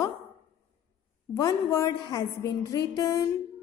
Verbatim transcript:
one word has been written.